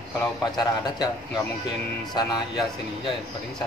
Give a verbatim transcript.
Kalau upacara adat ya nggak mungkin sana iya sini iya, paling